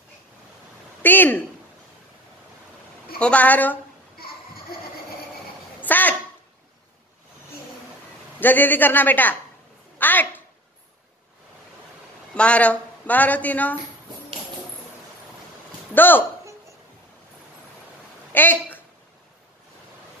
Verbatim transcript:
तीन हो बाहर हो, सात जल्दी जल्दी करना बेटा, आठ बाहर हो, बाहर हो तीनों, दो एक